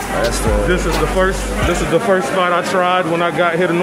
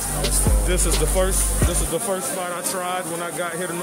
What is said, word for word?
That's the, this is the first. This is the first spot I tried when I got here to